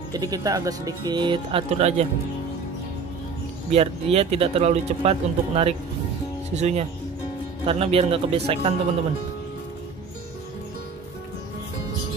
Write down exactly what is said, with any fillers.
Jadi kita agak sedikit atur aja biar dia tidak terlalu cepat untuk narik susunya, karena biar nggak kebesekan teman-teman.